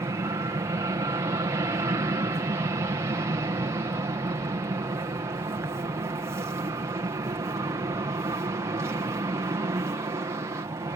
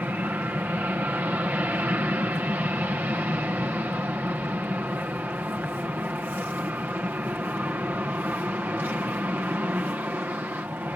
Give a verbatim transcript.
(no speech)